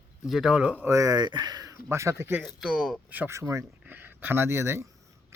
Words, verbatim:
যেটা হলো বাসা থেকে তো সব সময় খানা দিয়ে দেয়,